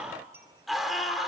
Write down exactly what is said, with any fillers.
(no speech)